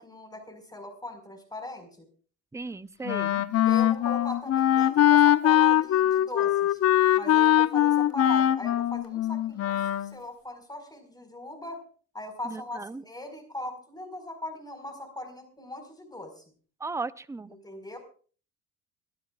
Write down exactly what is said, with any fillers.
um daquele celofane transparente. Sim, sei. E aí eu vou colocar também dentro dessa sacola de, de doces. Mas aí eu vou fazer separado. Aí eu vou fazer um saquinho de celofane só cheio de jujuba. Aí eu faço um laço Uhum. nele e coloco tudo dentro da sacolinha, uma sacolinha com um monte de doce. Ótimo. Entendeu?